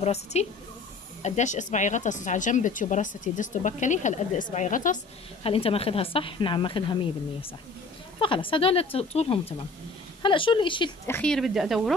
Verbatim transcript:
براستي. قديش اصبعي غطس على جنب تيوبراستي ديستو بكلي، هالقد اصبعي غطس. هل انت ماخذها صح؟ نعم ماخذها مية بالمية صح. فخلص هدول طولهم تمام. هلا شو الاشي الاخير بدي ادوره؟